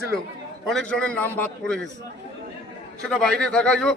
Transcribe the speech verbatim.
ছিল অনেক জনের নাম বাদ পড়ে গেছে, সেটা বাইরে থাকাই হোক